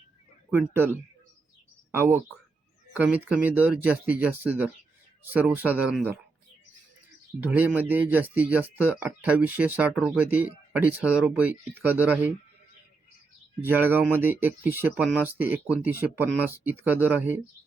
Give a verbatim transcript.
Quintal आवक, कमीत कमी दर, जास्तीत जास्त दर, सर्वसाधारण दर. धुळेमध्ये जास्तीत जास्त अठ्ठावीसशे साठ रुपये ते अडीच हजार रुपये इतका दर आहे. जळगावमध्ये एकतीसशे पन्नास ते एकोणतीसशे पन्नास इतका दर आहे.